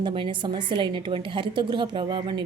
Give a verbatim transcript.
అందమైన సమస్యలైనటువంటి హరితగృహ ప్రభావాన్ని